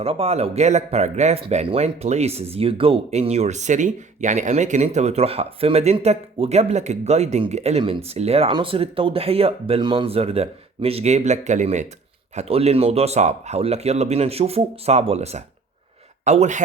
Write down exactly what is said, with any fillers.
رابعة، لو جالك paragraph بعنوان places you go in your city، يعني أماكن أنت بتروحها في مدينتك، وجاب لك الجايدنج elements اللي هي العناصر التوضيحية بالمنظر ده، مش جايب لك كلمات. هتقول لي الموضوع صعب، هقول لك يلا بينا نشوفه صعب ولا سهل. أول حاجة